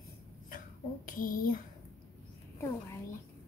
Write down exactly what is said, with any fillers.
Okay. Don't worry.